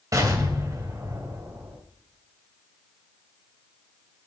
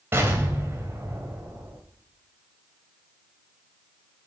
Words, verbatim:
(no speech)